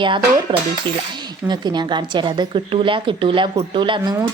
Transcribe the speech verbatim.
യാതൊരു പ്രതീക്ഷയില്ല. നിങ്ങൾക്ക് ഞാൻ കാണിച്ചു തരാം. അത് കിട്ടൂല കിട്ടൂല കിട്ടൂല നൂ